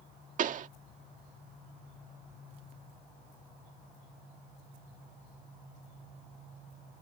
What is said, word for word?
(no speech)